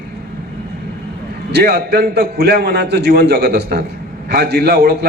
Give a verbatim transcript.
जे अत्यंत खुल्या मनाचं जीवन जगत असतात. हा जिल्हा ओळखला